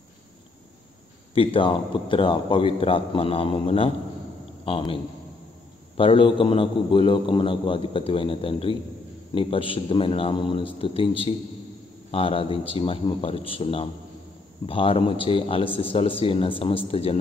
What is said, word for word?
పితా పుత్ర పవిత్రాత్మ నామమున ఆమేన్. పరలోకమునకు భూలోకమునకు అధిపతివైన తండ్రి, నీ పరిశుద్ధమైన నామమును స్తుతించి ఆరాధించి మహిమపరుచున్నాం. భారముచే అలసి సొలసి ఉన్న సమస్త జన